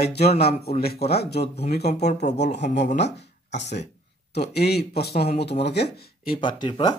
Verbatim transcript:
ৰাজ্যৰ নাম উল্লেখ কৰা য'ত ভূমিকম্পৰ প্ৰবল সম্ভাৱনা আছে। তো এই প্ৰশ্নসমূহ তোমালোকে এই পাঠটিৰ পৰা